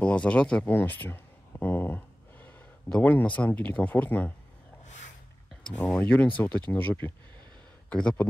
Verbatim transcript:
была зажатая полностью. Довольно на самом деле комфортно. Юринцы вот эти на жопе, когда под